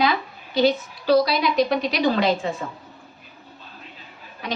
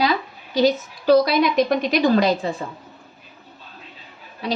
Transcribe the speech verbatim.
की हे टोक आहे ना ते पण तिथे दुमडायचं असं.